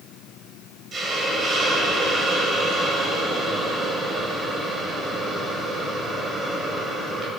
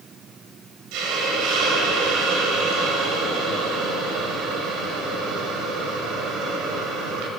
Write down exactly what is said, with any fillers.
(no speech)